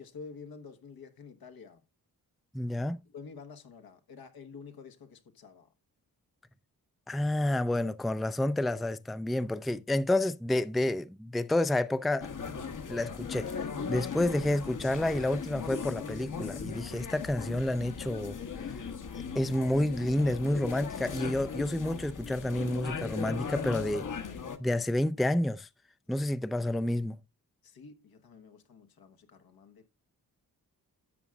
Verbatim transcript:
Estuve viviendo en dos mil diez en Italia. ¿Ya? Fue mi banda sonora. Era el único disco que escuchaba. Ah, bueno, con razón te la sabes también, porque entonces de, de, de toda esa época la escuché. Después dejé de escucharla y la última fue por la película. Y dije, esta canción la han hecho, es muy linda, es muy romántica. Y yo, yo soy mucho de escuchar también música romántica, pero de, de hace veinte años. No sé si te pasa lo mismo. Sí, yo también me gusta mucho la música romántica.